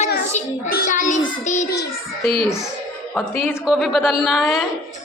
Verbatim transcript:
चालीस, तीस। तीस और तीस को भी बदलना है